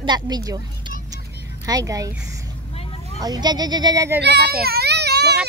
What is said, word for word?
that video. Hi guys. Oh, judge, judge, judge, judge, look at it. Look at